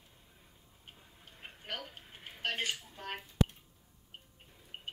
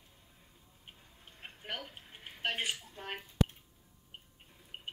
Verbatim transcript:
Nope. I just went by.